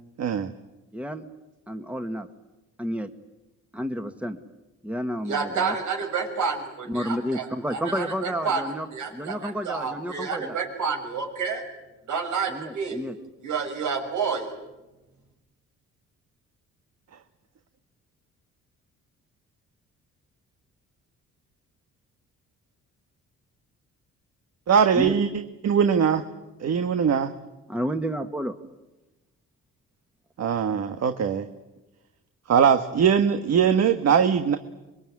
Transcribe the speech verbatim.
Eh. Yeah, I'm old enough. And yet, one hundred percent. Yeah, no. Yeah, that is a bad part. More than this. Come on, come on, come on. You know, come on, you know, come on. Bad part, okay? Don't lie to me. You are, you are a boy. That is in winning. In winning. I'm winning Apollo. Ah, okay. Halas, yen yen na